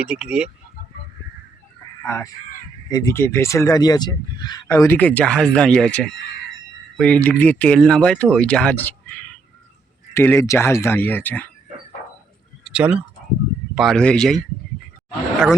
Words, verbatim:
এদিক দিয়ে, আর এদিকে ভেসেল দাঁড়িয়ে আছে, আর ওইদিকে জাহাজ দাঁড়িয়ে আছে। ওই দিক দিয়ে তেল নামায় তো, ওই জাহাজ, তেলের জাহাজ দাঁড়িয়ে আছে। চলো পার হয়ে যাই। এখন